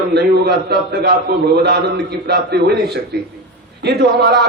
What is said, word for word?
नहीं होगा तब तक आपको भगवदानंद की प्राप्ति हो नहीं सकती। ये जो हमारा